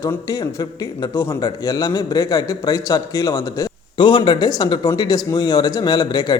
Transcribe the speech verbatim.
Twenty and fifty இந்த two hundred எல்லாமே break ஆகிட்டு ப்ரைஸ் சார்ட் கீழே வந்துட்டு two hundred days and twenty days moving average மேலே பிரேக் ஆகிடுச்சு.